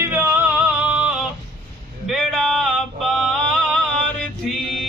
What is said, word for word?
બેડા પાર થી